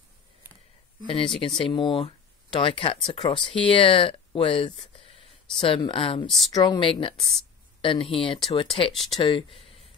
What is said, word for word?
And as you can see, more die cuts across here with some um, strong magnets in here to attach to